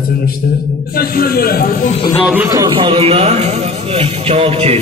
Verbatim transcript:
Zabit torpağında kebab keyif.